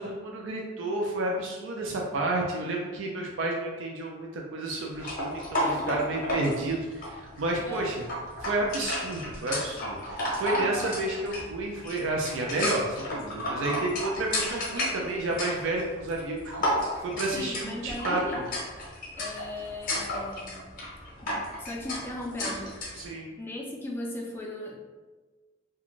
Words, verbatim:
quando gritou, foi absurda essa parte. Eu lembro que meus pais não entendiam muita coisa sobre o filme, então eles ficaram meio perdidos. Mas, poxa, foi absurdo, foi absurdo. Foi nessa vez que eu fui, foi assim, a melhor. Mas aí teve outra vez que eu fui também, já mais velho, com os amigos. Foi pra assistir um Ultimato. É... Só te interrompendo. Sim. Nesse que você foi no...